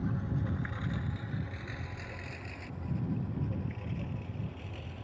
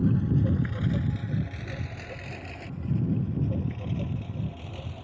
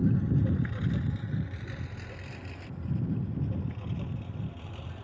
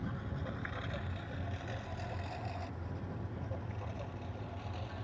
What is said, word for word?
(no speech)